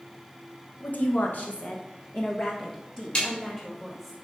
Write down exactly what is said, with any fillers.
"What do you want?" she said, in a rapid, deep, unnatural voice.